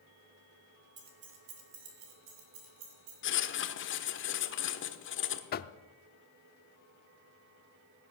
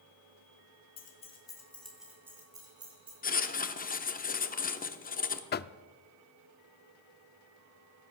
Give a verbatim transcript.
(no speech)